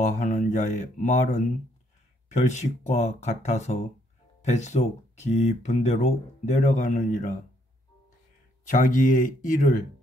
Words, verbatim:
하는 자의 말은 별식과 같아서 뱃속 깊은 데로 내려가느니라. 자기의 일을